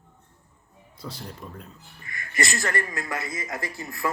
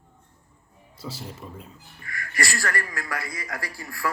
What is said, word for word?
Ça, c'est le problème. Je suis allé me marier avec une femme